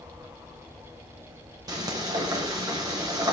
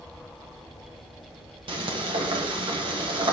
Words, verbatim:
(no speech)